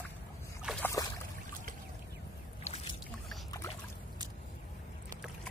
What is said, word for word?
(no speech)